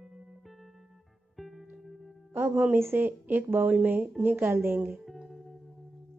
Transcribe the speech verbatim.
अब हम इसे एक बाउल में निकाल देंगे।